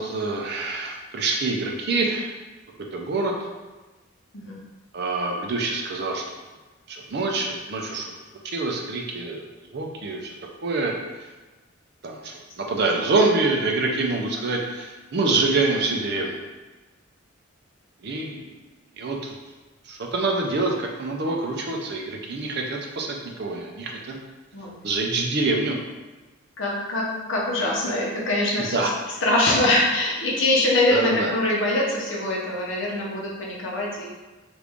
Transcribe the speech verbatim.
Пришли игроки в какой-то город. Mm-hmm. а, ведущий сказал, что, что ночь, ночью что случилось, крики, звуки, все такое. Там, что нападают зомби, а игроки могут сказать, мы сжигаем всю деревню. И, и вот что-то надо делать, как-то надо выкручиваться. Игроки не хотят спасать никого, они хотят вот. сжечь деревню. Как, как, как ужасно, это, конечно, все да. страшно. И те еще, наверное, да, которые да. боятся всего этого, наверное, будут паниковать и